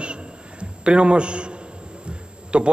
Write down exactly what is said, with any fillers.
Πριν όμως το πω